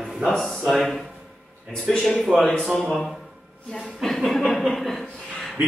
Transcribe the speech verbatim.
Last slide, and especially for Alexandra. Yeah.